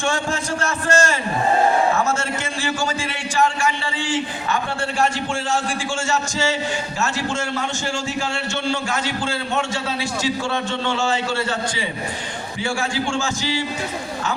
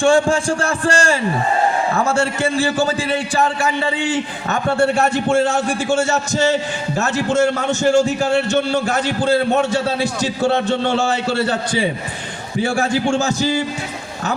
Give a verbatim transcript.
সবার সাথে আছেন আমাদের কেন্দ্রীয় কমিটির এই চার কাণ্ডারি আপনাদের গাজীপুরে রাজনীতি করে যাচ্ছে, গাজীপুরের মানুষের অধিকারের জন্য, গাজীপুরের মর্যাদা নিশ্চিত করার জন্য লড়াই করে যাচ্ছে। প্রিয় গাজীপুরবাসী,